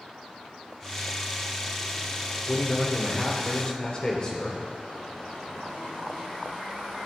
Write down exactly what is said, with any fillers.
twenty-nine and a half minutes past eight, sir.